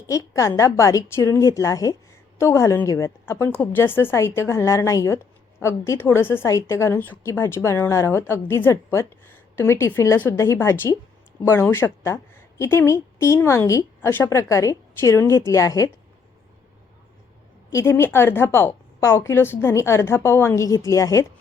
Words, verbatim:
एक कांदा बारीक चिरून घेतला आहे तो घालून घेऊयात। आपण खूप जास्त साहित्य घालणार नाही आहोत, अगदी थोडंसं साहित्य घालून सुकी भाजी बनवणार आहोत। अगदी झटपट तुम्ही टिफिनला सुद्धा ही भाजी बनवू शकता। इथे मी तीन वांगी अशा प्रकारे चिरून घेतली आहेत। इथे मी अर्धा पाव पाव किलो सुद्धा नाही अर्धा पाव वांगी घेतली आहेत।